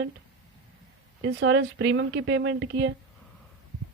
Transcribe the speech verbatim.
Insurance premium की payment की है।